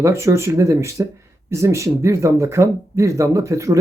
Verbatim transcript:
Churchill ne demişti? Bizim için bir damla kan, bir damla petrol